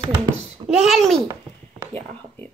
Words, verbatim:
Let me. Yeah, I'll help you.